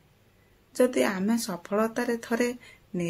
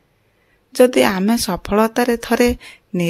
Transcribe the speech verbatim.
ଯଦି ଆମେ ସଫଳତାରେ ଥରେ